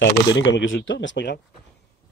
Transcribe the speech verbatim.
ça va donner comme résultat, mais c'est pas grave.